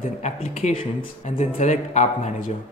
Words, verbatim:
then applications, and then select app manager.